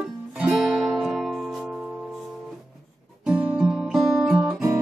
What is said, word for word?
(no speech)